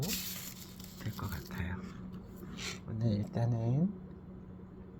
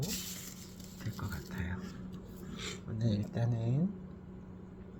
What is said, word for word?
될 것 같아요. 오늘 일단은